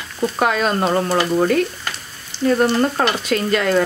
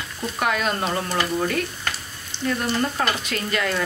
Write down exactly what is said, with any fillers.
കുക്കായി വന്നോളും മുളക് പൊടി. ഇതൊന്ന് കളർ ചേഞ്ച് ആയി